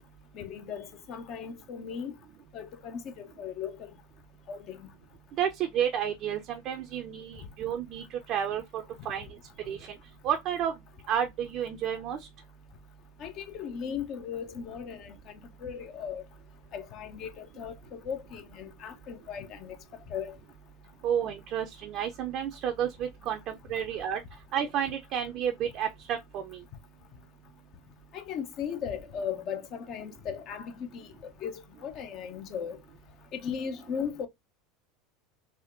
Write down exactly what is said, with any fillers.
Maybe that's sometimes for me uh, to consider for a local outing. That's a great ideal. Sometimes you need don't need to travel for to find inspiration. What kind of art do you enjoy most? I tend to lean towards modern and contemporary art. I find it thought provoking and often quite unexpected. Oh, interesting. I sometimes struggles with contemporary art. I find it can be a bit abstract for me. I can say that, uh, but sometimes that ambiguity is what I enjoy. It leaves room for